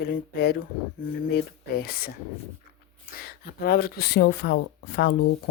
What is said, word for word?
pelo Império Medo-Persa. A palavra que o Senhor fal, falou com